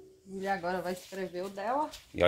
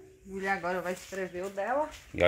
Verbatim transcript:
Mulher agora vai escrever o dela. E